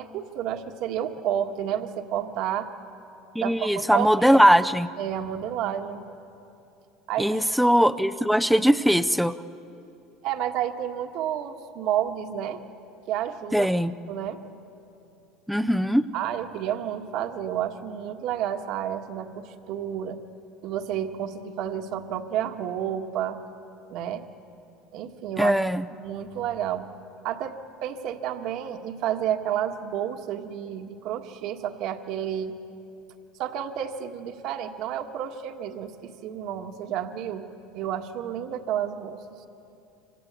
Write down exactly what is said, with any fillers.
costura, acho que seria o corte, né? Você cortar. Isso, a modelagem. É, a modelagem. Aí, isso, isso eu achei difícil. É, mas aí tem muitos moldes, né? Que ajudam, tem. Muito, né? Uhum. Ah, eu queria muito fazer. Eu acho muito legal essa área assim, da costura. De você conseguir fazer sua própria roupa, né? Enfim, eu é. acho muito legal. Até pensei também em fazer aquelas bolsas de, de crochê, só que é aquele... Só que é um tecido diferente, não é o crochê mesmo, eu esqueci o nome, você já viu? Eu acho linda aquelas bolsas.